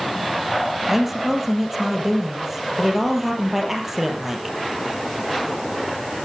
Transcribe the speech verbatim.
I'm supposing it's my doings, but it all happened by accident like.